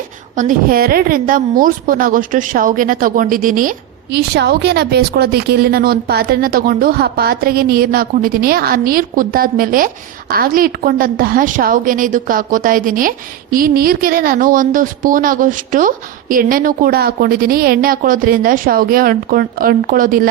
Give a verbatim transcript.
ಒಂದು ಎರಡರಿಂದ ಮೂರು ಸ್ಪೂನ್ ಆಗೋಷ್ಟು ಶಾವಿಗೆನ ತಗೊಂಡಿದ್ದೀನಿ. ಈ ಶಾವಿಗೆನ ಬೇಯಿಸ್ಕೊಳ್ಳೋದಕ್ಕೆ ಇಲ್ಲಿ ನಾನು ಒಂದು ಪಾತ್ರೆನ ತಗೊಂಡು ಆ ಪಾತ್ರೆಗೆ ನೀರನ್ನ ಹಾಕೊಂಡಿದ್ದೀನಿ. ಆ ನೀರು ಕುದ್ದಾದ್ಮೇಲೆ ಆಗಲೇ ಇಟ್ಕೊಂಡಂತಹ ಶಾವಿಗೆನ ಇದಕ್ಕೆ ಹಾಕೋತಾ ಇದ್ದೀನಿ. ಈ ನೀರಿಗೆ ನಾನು ಒಂದು ಸ್ಪೂನ್ ಆಗೋಷ್ಟು ಎಣ್ಣೆನೂ ಕೂಡ ಹಾಕೊಂಡಿದ್ದೀನಿ. ಎಣ್ಣೆ ಹಾಕೊಳ್ಳೋದ್ರಿಂದ ಶಾವಿಗೆ ಅಂಟ್ಕೊಂಡು ಅಂಟ್ಕೊಳ್ಳೋದಿಲ್ಲ.